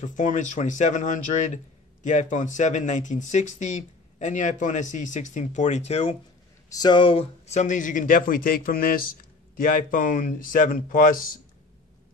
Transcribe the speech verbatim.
Performance twenty-seven hundred, the iPhone seven nineteen sixty, and the iPhone S E sixteen forty-two. So some things you can definitely take from this. The iPhone seven Plus